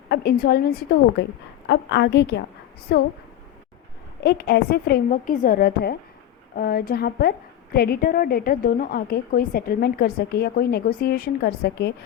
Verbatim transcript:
अब इंसॉल्वेंसी तो हो गई, अब आगे क्या? सो so, एक ऐसे फ्रेमवर्क की ज़रूरत है जहाँ पर क्रेडिटर और डेटर दोनों आके कोई सेटलमेंट कर सके या कोई नेगोशिएशन कर सके